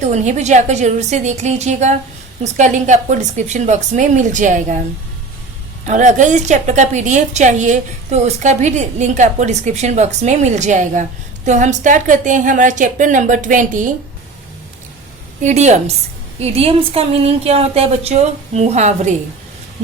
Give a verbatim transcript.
तो उन्हें भी जाकर जरूर से देख लीजिएगा। उसका लिंक आपको डिस्क्रिप्शन बॉक्स में मिल जाएगा। और अगर इस चैप्टर का पीडीएफ चाहिए तो उसका भी लिंक आपको डिस्क्रिप्शन बॉक्स में मिल जाएगा। तो हम स्टार्ट करते हैं हमारा chapter number twenty, idioms. Idioms का मीनिंग क्या होता है बच्चों? मुहावरे।